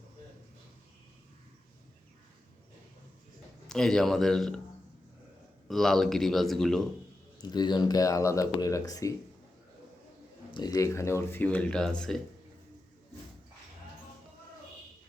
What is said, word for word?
এই যে আমাদের লাল গিরিবাজগুলো দুইজনকে আলাদা করে রাখছি। এই যে এখানে ওর ফিমেলটা আছে।